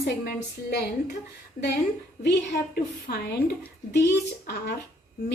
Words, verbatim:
segment's length, then we have to find these are